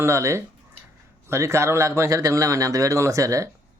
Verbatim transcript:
ఉండాలి. మరి కారం లేకపోయినా సరే తినలేమండి, అంత వేడిగా ఉన్నా సరే.